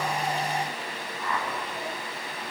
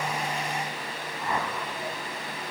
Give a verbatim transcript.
(no speech)